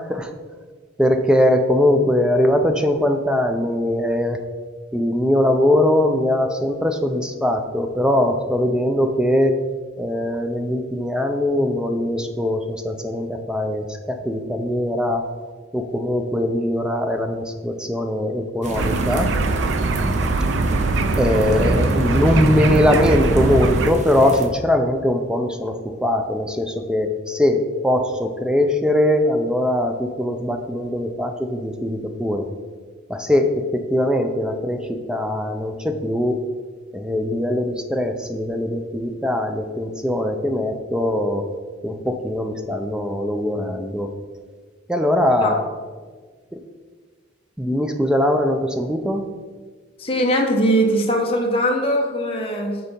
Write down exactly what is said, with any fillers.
perché comunque arrivato a cinquanta anni eh, il mio lavoro mi ha sempre soddisfatto, però sto vedendo che eh, negli ultimi anni non riesco sostanzialmente a fare scatti di carriera o comunque migliorare la mia situazione economica. Eh, non me ne lamento molto, però sinceramente un po' mi sono stufato, nel senso che se posso crescere allora tutto lo sbattimento che faccio si giustifica pure, ma se effettivamente la crescita non c'è più, eh, il livello di stress, il livello di attività, di attenzione che metto un pochino mi stanno logorando. E allora, dimmi scusa Laura, non ti ho sentito? Sì, niente, ti, ti stavo salutando, come